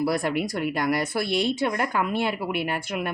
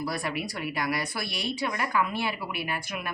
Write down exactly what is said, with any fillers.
Numbers அப்படின்னு சொல்லிட்டாங்க. So எயிட்டை விட கம்மியாக இருக்கக்கூடிய நேச்சுரல் நம்பர்